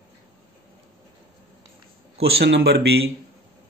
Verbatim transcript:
Question number B.